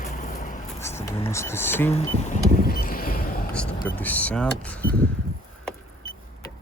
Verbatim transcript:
сто дев'яносто сім, сто п'ятдесят,